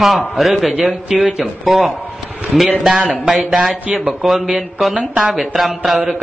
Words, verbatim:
rồi cái dương chưa chấm po miệt đa đằng bay đa chia bậc côn miên con nắng ta về trăm trâu